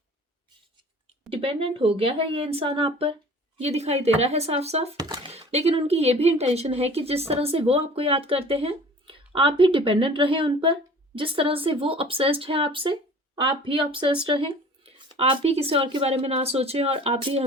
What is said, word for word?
Dependent हो गया है ये इंसान आप पर, ये दिखाई दे रहा है साफ साफ। लेकिन उनकी ये भी इंटेंशन है कि जिस तरह से वो आपको याद करते हैं आप भी डिपेंडेंट रहें उन पर, जिस तरह से वो ऑब्सेस्ड है आपसे आप भी ऑब्सेस्ड रहें, आप भी किसी और के बारे में ना सोचें और आप भी